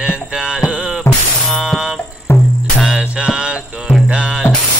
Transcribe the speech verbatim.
Antarupam Lasa Kundala